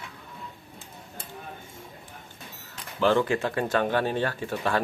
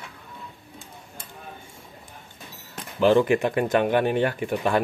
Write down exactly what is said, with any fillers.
Baru kita kencangkan ini ya, kita tahan